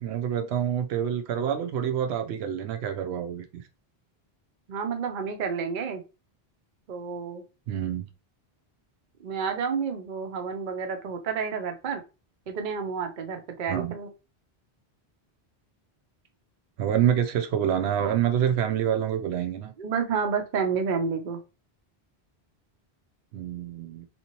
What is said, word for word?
मैं तो कहता हूँ टेबल करवा लो, थोड़ी बहुत आप ही कर लेना, क्या करवाओगे किसी से। हाँ मतलब हम ही कर लेंगे। तो हम्म। मैं आ जाऊंगी, वो हवन वगैरह तो होता रहेगा घर पर, इतने हम वो आते घर पे तैयारी हाँ। कर लो। हवन में किस किस को बुलाना है? हवन में तो सिर्फ फैमिली वालों को बुलाएंगे ना। बस हाँ, बस फैमिली फैमिली को। हम्म।